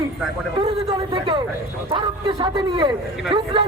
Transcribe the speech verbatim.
বিরোধী দল থেকে ভারতকে সাথে নিয়ে